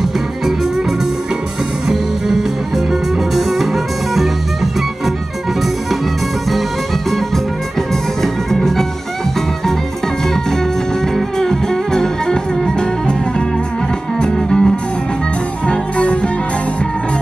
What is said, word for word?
(no speech)